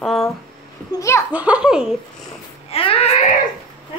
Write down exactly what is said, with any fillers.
Uh, yeah. Why?